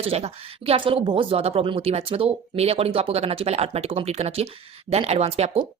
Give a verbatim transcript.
हो जाएगा, क्योंकि आर्ट्स वालों को बहुत ज़्यादा प्रॉब्लम होती है मैथ्स में। तो मेरे अकॉर्डिंग तो आपको क्या करना चाहिए, पहले अर्थमेटिक को कंप्लीट करना चाहिए, देन एडवांस पे आपको